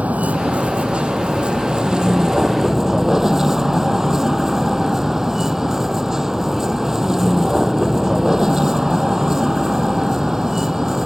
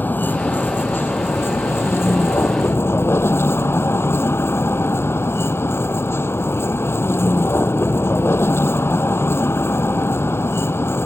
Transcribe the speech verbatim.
(no speech)